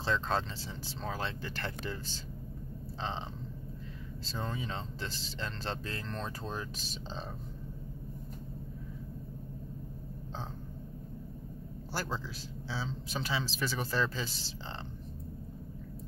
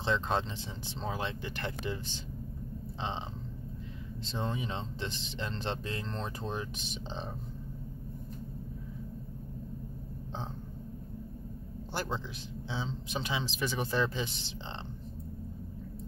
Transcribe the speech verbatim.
claircognizance, more like detectives. Um, so, you know, this ends up being more towards, um, um, light workers, um, sometimes physical therapists, um,